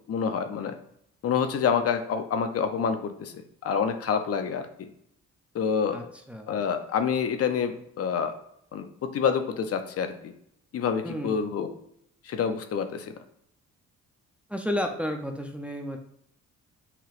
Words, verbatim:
মনে হয় মানে মনে হচ্ছে যে আমাকে অ আমাকে অপমান করতেছে। আর অনেক খারাপ লাগে আরকি। তো আচ্ছা। আ আমি এটা নিয়ে আ মানে প্রতিবাদও করতে চাচ্ছি আরকি। কিভাবে কি হুম। করব সেটাও বুঝতে পারতেছি না। আসলে আপনার কথা শুনে মা